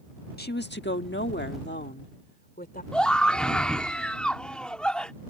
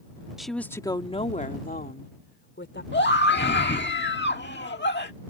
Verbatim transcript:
She was to go nowhere alone with the...